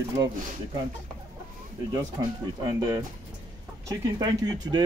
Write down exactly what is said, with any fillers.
They love it. They can't, they just can't wait. And uh, Chicken, thank you today.